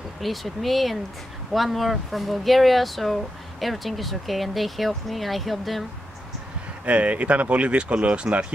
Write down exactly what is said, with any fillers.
lives with me, and one more from Bulgaria, so everything is okay, and they help me and I help them. Ε, ήταν πολύ δύσκολο στην αρχή.